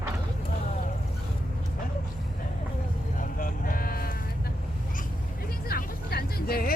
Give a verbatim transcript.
감사합니다. 아, 나. 헬싱스 안 벗는데 앉아 있는데.